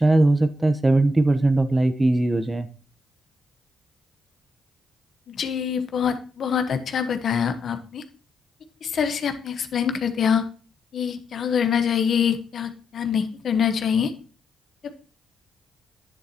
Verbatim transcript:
शायद हो सकता है seventy percent of life easy हो जाए। जी, बहुत बहुत अच्छा बताया आपने कि किस तरह से आपने एक्सप्लेन कर दिया कि क्या करना चाहिए, क्या क्या नहीं करना चाहिए। जब